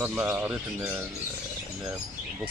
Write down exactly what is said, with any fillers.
لما قريت ان ان